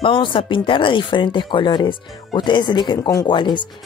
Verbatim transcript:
Vamos a pintar de diferentes colores. Ustedes eligen con cuáles.